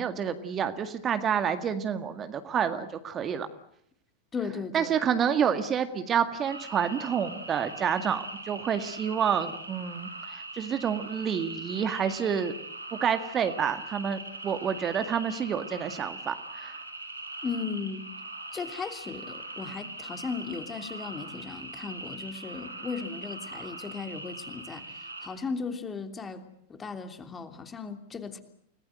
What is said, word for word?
有这个必要，就是大家来见证我们的快乐就可以了。对 对, 对。但是可能有一些比较偏传统的家长就会希望，嗯，就是这种礼仪还是不该废吧。他们，我我觉得他们是有这个想法。嗯，最开始我还好像有在社交媒体上看过，就是为什么这个彩礼最开始会存在，好像就是在古代的时候，好像这个